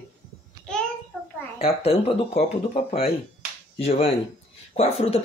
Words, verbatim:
É, papai. É a tampa do copo do papai. Giovanni, qual a fruta